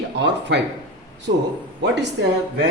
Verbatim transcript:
or five. So what is the value